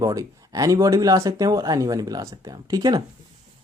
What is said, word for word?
Body, any body भी ला सकते हैं और एनी वन भी ला सकते हैं हम, ठीक है ना।